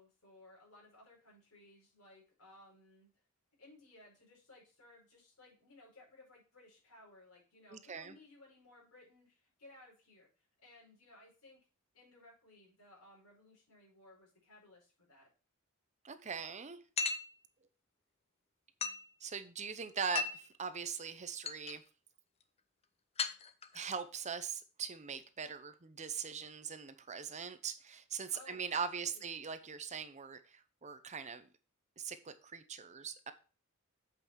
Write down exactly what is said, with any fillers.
or a lot of other countries like um, India to just like sort of just like, you know, get rid of like British power, like, you know, we don't Okay. need you anymore, Britain, get out of here. And, you know, I think indirectly the um, Revolutionary War was the catalyst for that. Okay. So do you think that obviously history helps us to make better decisions in the present? Since I Oh, mean, absolutely. obviously, like you're saying, we're we're kind of cyclic creatures. Uh,